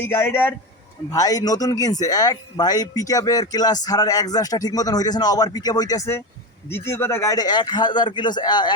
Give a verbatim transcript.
এই গাড়িটার ভাই নতুন কিনছে, এক ভাই পিকআপের ক্লাস ছাড়ার এক্সজাস্টটা ঠিক মতন হইতেছে না, ওভার পিকআপ হইতেছে। দ্বিতীয় কথা গাড়িটা এক হাজার কিলো